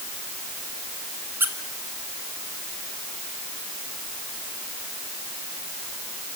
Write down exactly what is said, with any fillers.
(no speech)